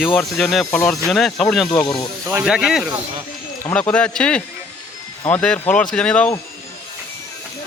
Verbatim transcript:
ভিউয়ার্সের জন্য, ফলোয়ার্সের জন্য, সবার জন্য দোয়া করবো। দেখি আমরা কোথায় যাচ্ছি, আমাদের ফলোয়ার্সকে জানিয়ে দাও।